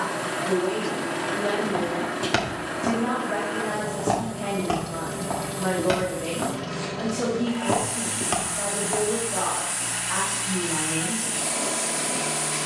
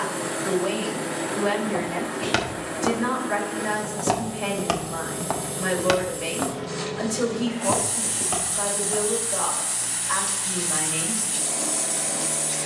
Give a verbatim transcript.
The waiter, who had been there, did not recognize his companion of mine, my Lord of Eight, until he forthwith, by the will of God, asked me my name.